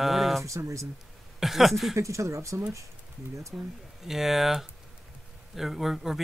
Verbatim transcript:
avoiding um, us for some reason. Since we picked each other up so much, maybe that's why. Yeah, we're we're being